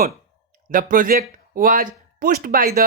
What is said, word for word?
The project was pushed by the